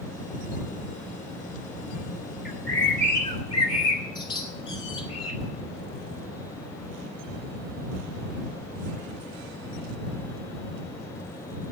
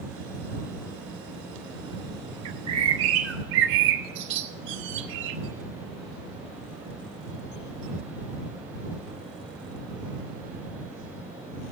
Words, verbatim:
(no speech)